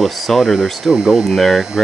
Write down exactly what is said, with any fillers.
with solder, they're still golden there.